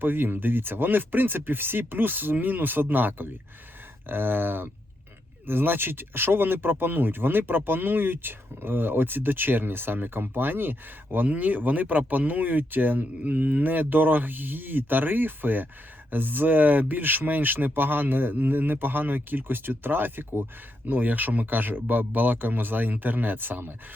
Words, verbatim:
розповім. Дивіться, вони, в принципі, всі плюс-мінус однакові. Е, значить, що вони пропонують? Вони пропонують, е, оці дочерні самі компанії, вони, вони пропонують недорогі тарифи з більш-менш непоганою, непоганою кількістю трафіку, ну, якщо ми кажемо, балакаємо за інтернет саме.